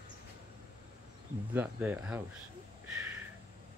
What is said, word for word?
That there house.